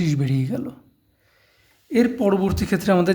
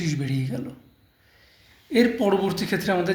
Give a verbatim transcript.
ত্রিশ বেরিয়ে গেল। এর পরবর্তী ক্ষেত্রে আমাদের